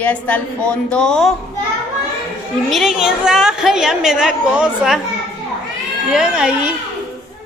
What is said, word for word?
Ya está al fondo. Y miren esa, ya me da cosa. Miren ahí.